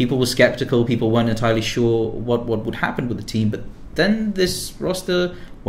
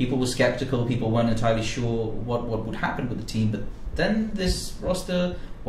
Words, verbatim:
People were skeptical, people weren't entirely sure what, what would happen with the team, but then this roster